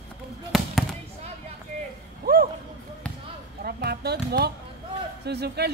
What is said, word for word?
Orang patut, Bok. Susukan